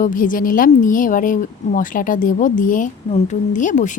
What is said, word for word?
ভেজে নিলাম, নিয়ে এবারে মশলাটা দেব, দিয়ে নুন টুন দিয়ে বসিয়ে